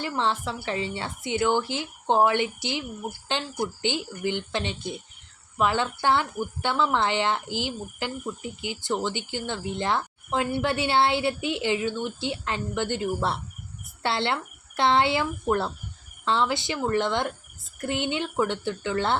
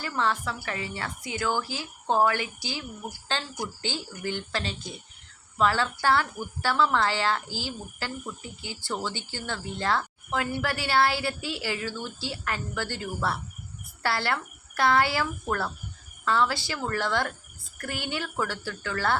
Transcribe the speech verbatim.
നാല് മാസം കഴിഞ്ഞ സിരോഹി ക്വാളിറ്റി മുട്ടൻകുട്ടി വിൽപ്പനയ്ക്ക്. വളർത്താൻ ഉത്തമമായ ഈ മുട്ടൻകുട്ടിക്ക് ചോദിക്കുന്ന വില ഒൻപതിനായിരത്തി എഴുന്നൂറ്റി അൻപത് രൂപ. സ്ഥലം കായംകുളം. ആവശ്യമുള്ളവർ സ്ക്രീനിൽ കൊടുത്തിട്ടുള്ള